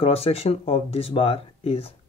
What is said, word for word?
cross section of this bar is